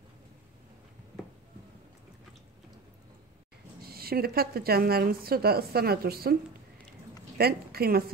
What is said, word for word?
Şimdi patlıcanlarımız suda ıslana dursun. Ben kıyması